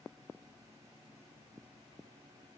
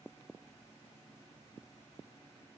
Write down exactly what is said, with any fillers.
(no speech)